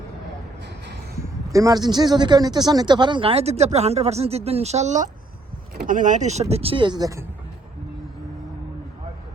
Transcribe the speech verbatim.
Emergency যদি কেউ নিতে চান নিতে পারেন। গাড়ির দিক দিয়ে আপনি হান্ড্রেড পার্সেন্ট জিতবেন ইনশাল্লাহ। আমি গাড়িটা স্টার্ট দিচ্ছি, এই যে দেখেন।